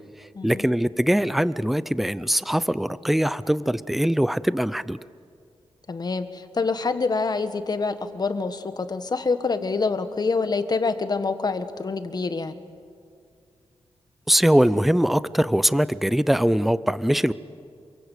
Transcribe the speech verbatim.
لكن الاتجاه العام دلوقتي بقى إن الصحافة الورقية هتفضل تقل وهتبقى محدودة. تمام. طب لو حد بقى عايز يتابع الأخبار موثوقة تنصحه يقرأ جريدة ورقية ولا يتابع كده موقع إلكتروني كبير يعني؟ بُصّي، هو المهم أكتر هو سمعة الجريدة أو الموقع مش